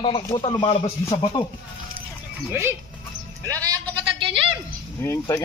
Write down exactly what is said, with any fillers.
Anak puta lumalabas din sa bato. Uy! Wala kayang kapatid ganyan! Hintay